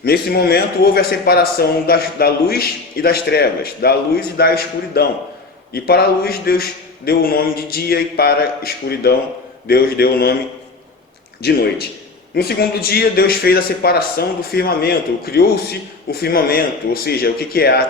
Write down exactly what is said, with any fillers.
Nesse momento houve a separação das, da luz e das trevas, da luz e da escuridão. E para a luz Deus deu o nome de dia, e para a escuridão Deus deu o nome de noite. No segundo dia Deus fez a separação do firmamento, criou-se o firmamento, ou seja, o que é a